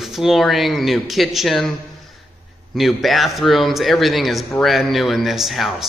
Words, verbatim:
flooring, new kitchen, new bathrooms. Everything is brand new in this house.